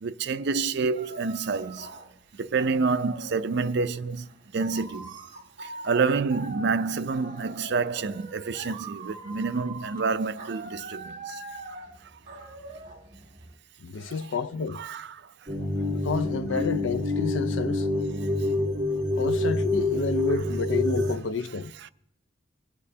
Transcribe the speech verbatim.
which changes shapes and size depending on sedimentation density, allowing maximum extraction efficiency with minimum environmental disturbance. This is possible because embedded density sensors constantly evaluate material composition